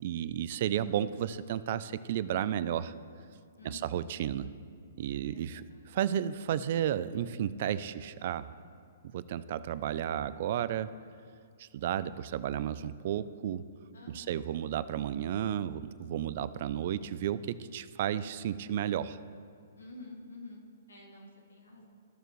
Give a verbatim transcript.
E e seria bom que você tentasse equilibrar melhor essa rotina. E e f fazer fazer, enfim, testes. "Ah, vou tentar trabalhar agora, estudar, depois trabalhar mais um pouco, não sei, eu vou mudar para amanhã, vou vou mudar para noite", ver o que que te faz sentir melhor. Uhum, uhum. É, não, você tem razão.